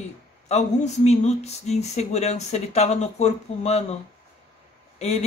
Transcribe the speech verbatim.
alguns minutos de insegurança ele estava no corpo humano, ele